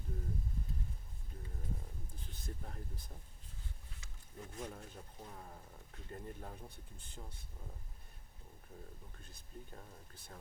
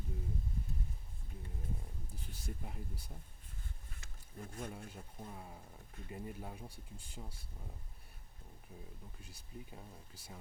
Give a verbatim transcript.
de, de, de se séparer de ça. Donc voilà, j'apprends à, que gagner de l'argent c'est une science. Voilà. Donc, euh, donc j'explique hein, que c'est un